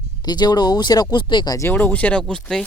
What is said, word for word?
ते जेवढं उशिरा कुजतंय का जेवढं उशिरा कुजतंय